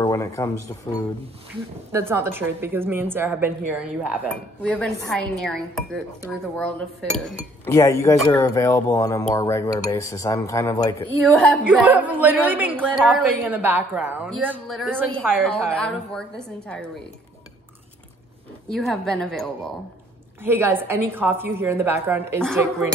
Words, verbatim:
when it comes to food. That's not the truth because me and Sarah have been here and you haven't. We have been pioneering through, through the world of food. Yeah, you guys are available on a more regular basis. I'm kind of like... You have You been, have literally you have been literally, coughing in the background. You have literally this entire called time. out of work this entire week. You have been available. Hey guys, any cough you hear in the background is Jake Green.